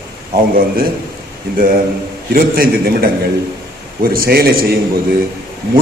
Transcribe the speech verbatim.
அவங்க வந்து இந்த இருபத்தைந்து நிமிடங்கள் ஒரு செயலை செய்யும்போது